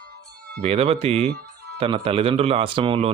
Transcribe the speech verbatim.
వేదవతి తన తల్లిదండ్రుల ఆశ్రమంలో